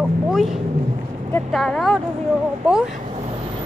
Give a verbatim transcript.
Uy, que está dado, Dios,